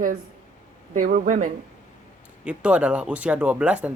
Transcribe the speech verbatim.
because they were women. Itu adalah usia dua belas dan